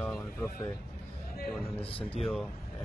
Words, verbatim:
Con el profe, y bueno, en ese sentido